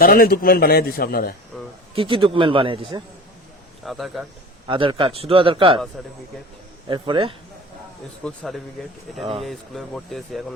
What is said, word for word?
তারা নে ডকুমেন্ট বানাই দিছে আপনারা কি কি ডকুমেন্ট বানাই দিছে আধার কার্ড আধার কার্ড শুধু আধার কার্ড সার্টিফিকেট এরপরে স্কুল সার্টিফিকেট এটা দিয়ে স্কুলে ভর্তি হয়েছে এখন